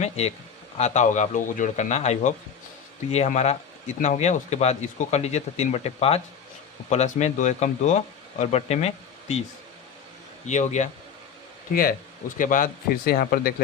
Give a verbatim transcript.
में एक आता होगा, आप लोगों को जोड़ करना आई होप। तो ये हमारा इतना हो गया। उसके बाद इसको कर लीजिए तो तीन बटे पाँच प्लस में दो एकम दो और बट्टे में तीस, ये हो गया। ठीक है, उसके बाद फिर से यहाँ पर देख